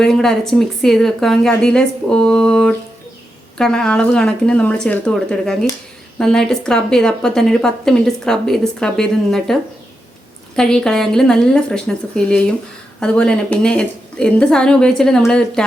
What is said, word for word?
ഇവയും കൂടെ അരച്ച് മിക്സ് ചെയ്ത് വെക്കുകയാണെങ്കിൽ അതിലെ കണ അളവ് കണക്കിന് നമ്മൾ ചേർത്ത് കൊടുത്തെടുക്കാമെങ്കിൽ നന്നായിട്ട് സ്ക്രബ് ചെയ്ത് അപ്പം തന്നെ ഒരു പത്ത് മിനിറ്റ് സ്ക്രബ് ചെയ്ത് സ്ക്രബ് ചെയ്ത് നിന്നിട്ട് കഴുകി കളയാമെങ്കിൽ നല്ല ഫ്രഷ്നെസ് ഫീൽ ചെയ്യും. അതുപോലെ തന്നെ പിന്നെ എന്ത് സാധനം ഉപയോഗിച്ചാലും നമ്മൾ